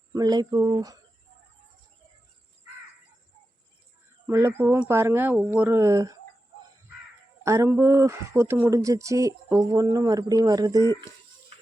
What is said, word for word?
முல்லைப்பூ முல்லைப்பூவும் பாருங்கள் ஒவ்வொரு அரும்பு பூத்து முடிஞ்சிச்சு, ஒவ்வொன்றும் மறுபடியும் வருது.